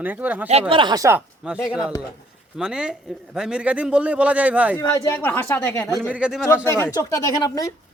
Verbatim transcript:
মানে একেবারে হাসা একবারে হাসা মাশাআল্লাহ মানে ভাই মিরগাদিম বললেই বলা যায় ভাই জি ভাই যে একবার হাসা দেখেন মানে মিরগাদিমের হাসা ভাই চোখটা দেখেন আপনি